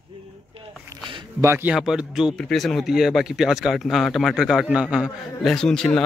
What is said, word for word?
बाकी यहाँ पर जो प्रिपरेशन होती है, बाकी प्याज काटना, टमाटर काटना, लहसुन छिलना,